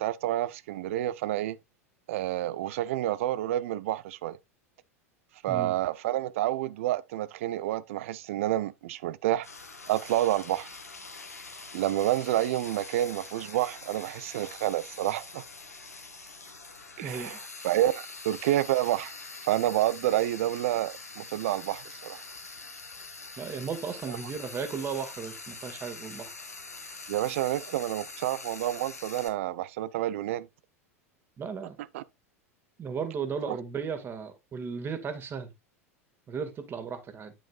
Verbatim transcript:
انت عارف طبعا انا في اسكندريه، فانا ايه آه وساكن يعتبر قريب من البحر شويه. ف... امم. فانا متعود وقت ما اتخنق، وقت ما احس ان انا مش مرتاح، اطلع اقعد على البحر. لما بنزل اي مكان ما فيهوش بحر انا بحس ان الخنقه الصراحه. هي فهي تركيا فيها بحر، فانا بقدر اي دوله مطلة على البحر الصراحه. لا، هي مالطا اصلا جزيره فهي كلها بحر، بس ما فيهاش حاجه غير البحر. يا باشا انا لسه، ما انا ما كنتش اعرف موضوع مالطا ده، انا بحسبها تبع اليونان. لا لا، ده برضه دوله اوروبيه ف والفيزا بتاعتها سهل، فتقدر تطلع براحتك عادي.